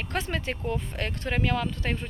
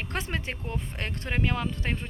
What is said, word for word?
kosmetyków, które miałam tutaj wrzucić